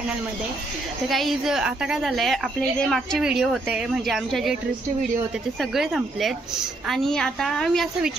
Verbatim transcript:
चॅनलमध्ये. तर काही आता काय झालं आहे, आपले जे मागचे व्हिडिओ होते म्हणजे आमच्या जे ट्रिपचे व्हिडिओ होते ते सगळे संपलेत आणि आता मी असं विचार